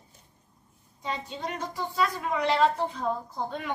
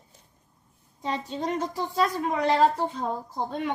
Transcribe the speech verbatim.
자, 지금부터 사슴벌레가 또 겁을 먹